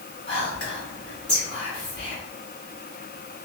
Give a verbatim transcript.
Welcome to our